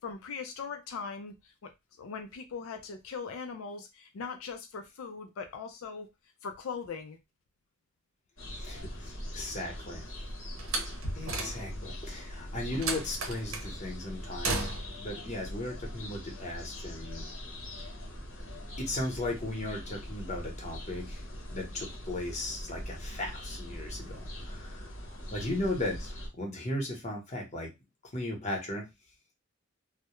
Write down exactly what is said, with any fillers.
from prehistoric time, when, when people had to kill animals, not just for food, but also for clothing. Exactly. Exactly. And you know what's crazy to think sometimes? But yes, we are talking about the past, and it sounds like we are talking about a topic that took place like a thousand years ago. But you know that, well, here's a fun fact, like Cleopatra,